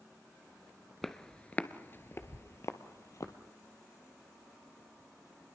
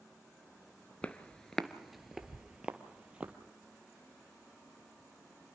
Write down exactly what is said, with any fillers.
(no speech)